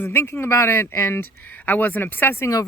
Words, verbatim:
wasn't thinking about it and I wasn't obsessing over